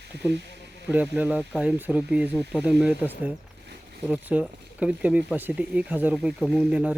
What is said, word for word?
तिथून पुढे आपल्याला कायमस्वरूपी याचं उत्पादन मिळत असतं. रोजचं कमीत कमी पाचशे ते एक हजार रुपये कमवून देणार